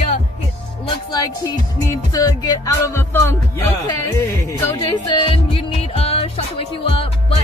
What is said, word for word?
Yeah, it looks like he needs to get out of a funk. Yeah, okay, hey. So Jason, you need a shot to wake you up. But